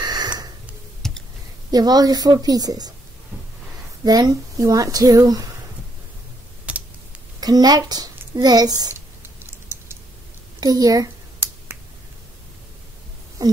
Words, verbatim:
You have all your four pieces. Then you want to connect this to here.